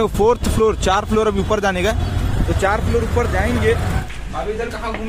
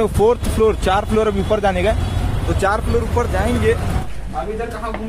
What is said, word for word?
Fourth floor, चार floor अभी ऊपर जाने का, तो चार फ्लोर ऊपर जाएंगे। अभी इधर कहाँ